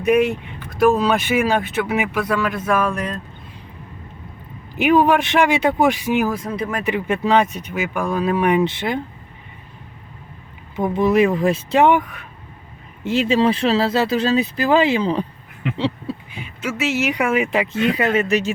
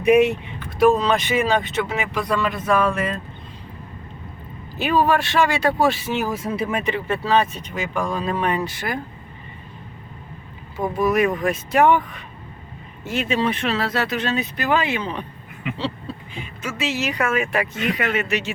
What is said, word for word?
людей, хто в машинах, щоб не позамерзали. І у Варшаві також снігу сантиметрів п'ятнадцять випало, не менше. Побули в гостях. Їдемо, що, назад уже не співаємо? Туди їхали, так, їхали до дітей.